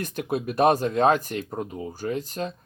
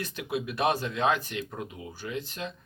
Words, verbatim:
Логістикою біда з авіацією продовжується.